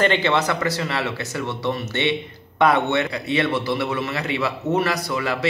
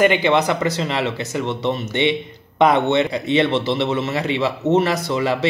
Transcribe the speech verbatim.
que vas a presionar lo que es el botón de power y el botón de volumen arriba una sola vez.